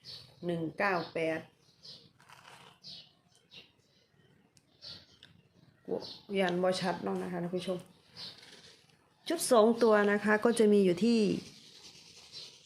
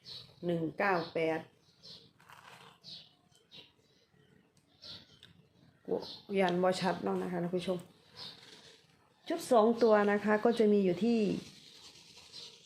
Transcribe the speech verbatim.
หนึ่งเก้าแปดยันบอชัดเนาะนะคะท่านผู้ชมชุดสองตัวนะคะก็จะมีอยู่ที่